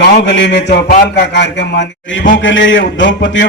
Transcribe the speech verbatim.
गांव गली में चौपाल का कार्यक्रम माने गरीबों के लिए, ये उद्योगपतियों